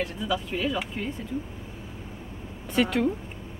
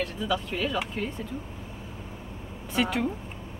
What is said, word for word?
J'ai besoin de reculer, je vais reculer, c'est tout. C'est voilà. tout.